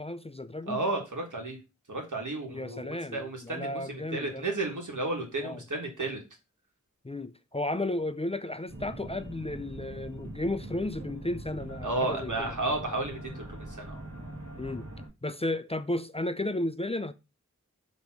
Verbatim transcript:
هاوس اوف ذا دراجون؟ اه اتفرجت عليه اتفرجت عليه وم- يا ومست- سلام، لا ومستني لا الموسم جامد الثالث. ده. نزل الموسم الاول والثاني اه ومستني الثالث. مم. هو عملوا بيقول لك الاحداث بتاعته قبل جيم اوف ثرونز ب مئتين سنه، ما حاجه اه زي بقى- كده. اه بحوالي مئتين تلتمية سنه. اه مم. بس طب بص، انا كده بالنسبه لي انا